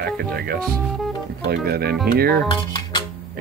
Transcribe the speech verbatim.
package, I guess. Plug that in here.